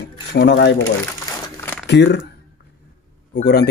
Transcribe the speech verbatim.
ngono kae pokoke. Gear ukuran